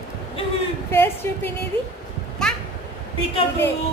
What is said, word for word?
face చూపినేది పికబూ